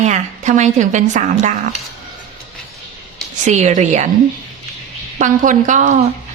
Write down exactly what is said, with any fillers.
อ่ะทำไมถึงเป็นสามดาบสี่เหรียญบางคนก็